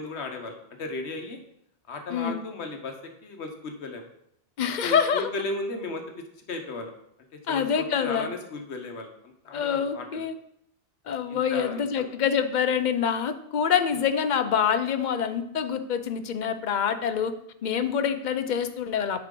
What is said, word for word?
కూడా ఆడేవాళ్ళు. అంటే రెడీ అయ్యి హ్మ్. ఆటలాడుతూ మళ్ళీ బస్ ఎక్కి మళ్ళీ స్కూలుకి వెళ్ళాము. అంటే స్కూలుకి వెళ్ళే ముందే మేమంతా పిచ్చి పిచ్చిగా అయిపోయేవాళ్ళం. అంటే అదే చెమటలు కదా! రాగానే స్కూలుకి వెళ్ళేవాళ్ళం. అంత ఆడేవాళ్ళం ఓకే. ఆటలు. అబ్బో! ఇంత ఎంత చక్కగా చెప్పారండి. నాకు కూడా నిజంగా నా బాల్యము అదంతా గుర్తొచ్చింది. చిన్నప్పుడు ఆటలు మేము కూడా ఇట్లనే చేస్తూ ఉండేవాళ్ళం.